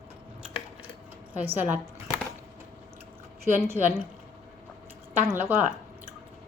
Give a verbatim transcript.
ใส่สลัดเฉือนเฉือนตั้งแล้วก็